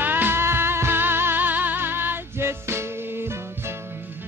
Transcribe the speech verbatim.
majesty.